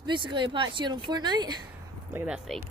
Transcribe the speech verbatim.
Basically Apache on Fortnite. Look at that thing.